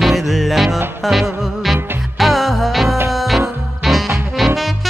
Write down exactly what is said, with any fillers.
with love. Oh,